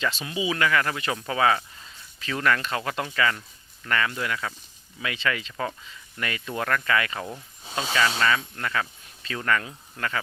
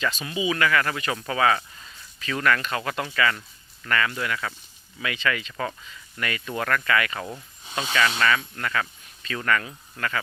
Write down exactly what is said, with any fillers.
จะสมบูรณ์นะครับท่านผู้ชมเพราะว่าผิวหนังเขาก็ต้องการน้ำด้วยนะครับไม่ใช่เฉพาะในตัวร่างกายเขาต้องการน้ำนะครับผิวหนังนะครับ